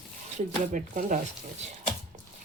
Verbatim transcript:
ఫ్రిడ్జ్లో పెట్టుకొని రాసుకోవచ్చు.